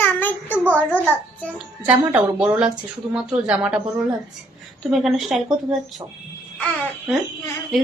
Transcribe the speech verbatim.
আমার একটু বড় লাগছে। জামাটা ওর বড় লাগছে, শুধুমাত্র জামাটা বড় লাগছে। তুমি এখানে স্টাইল করতে যাচ্ছ? হ্যাঁ।